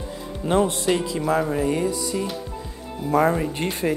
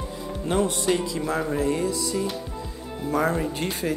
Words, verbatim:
Não sei que mármore é esse. Mármore diferente.